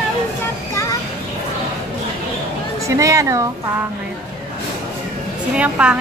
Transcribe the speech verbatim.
Sino yan, oh? Pangit. Sino yung pangit?